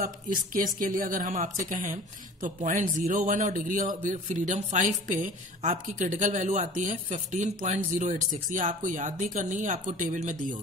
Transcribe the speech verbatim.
अब इस केस के लिए अगर हम आपसे कहें तो पॉइंट जीरो वन और डिग्री ऑफ फ्रीडम फाइव पे आपकी क्रिटिकल वैल्यू आती है fifteen point zero eight six. ये आपको याद नहीं करनी है, आपको टेबल में दी होगी।